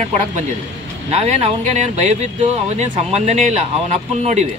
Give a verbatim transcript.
ಕೊಡಕ್ಕೆ ಬಂದಿದ್ವಿ. ನಾವೇನು ಅವನಿಗೇನೇನು ಭಯಬಿದ್ದು ಅವನೇನು ಸಂಬಂಧನೇ ಇಲ್ಲ, ಅವನ ಅಪ್ಪನ ನೋಡಿವಿ.